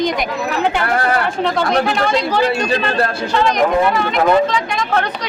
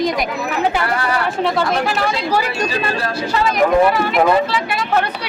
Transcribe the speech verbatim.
আমরা তেরো বছর পড়াশোনা করবো, এখানে অনেক গরিব দুঃখী মানুষ সবাই আছে, তারা অনেক লাখ লাখ টাকা খরচ করে